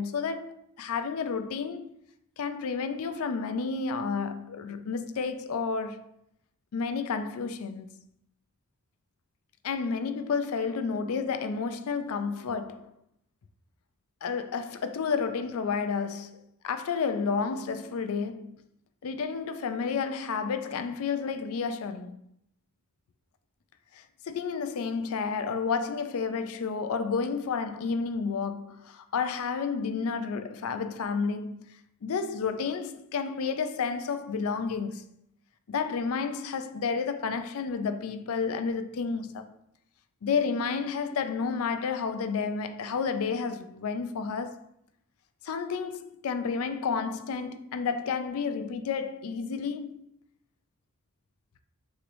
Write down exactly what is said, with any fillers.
so that having a routine can prevent you from many uh, r- mistakes or many confusions. And many people fail to notice the emotional comfort uh, uh, through the routine providers. After a long stressful day, returning to familiar habits can feel like reassuring. Sitting in the same chair, or watching a favorite show, or going for an evening walk, or having dinner fa- with family, these routines can create a sense of belongings that reminds us there is a connection with the people and with the things. They remind us that no matter how the day went- how the day has went for us, some things can remain constant and that can be repeated easily.